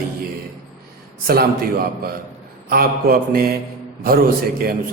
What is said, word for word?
सलामती वहाँ पर आपको अपने भरोसे के अनुसार